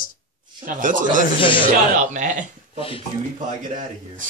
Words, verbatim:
Shut up. That's what that's Shut up, man. Fucking PewDiePie, get out of here.